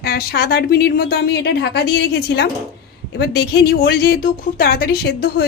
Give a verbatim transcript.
সাত আট মিনিট মতো আমি এটা ঢাকা দিয়ে রেখেছিলাম। এবার দেখে নিই, ওল যেহেতু খুব তাড়াতাড়ি সেদ্ধ হয়ে